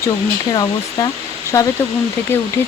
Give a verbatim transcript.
চোখ মুখের অবস্থা। সবে তো ঘুম থেকে উঠে